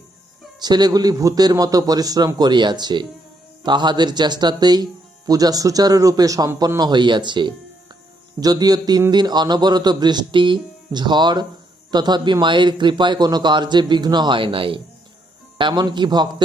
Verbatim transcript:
ছেলেগুলি ভূতের মতো পরিশ্রম করিয়াছে। তাহাদের চেষ্টাতেই পূজা সুচারুরূপে সম্পন্ন হইয়াছে। যদিও তিন দিন অনবরত বৃষ্টি ঝড়, তথাপি মায়ের কৃপায় কোনো কার্যে বিঘ্ন হয় নাই। এমনকি ভক্তের